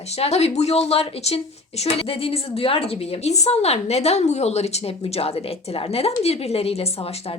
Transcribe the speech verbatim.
Tabii bu yollar için şöyle dediğinizi duyar gibiyim. İnsanlar neden bu yollar için hep mücadele ettiler? Neden birbirleriyle savaştılar?